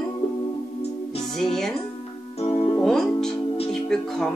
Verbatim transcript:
sehen und ich bekomme